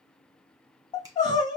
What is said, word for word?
(no speech)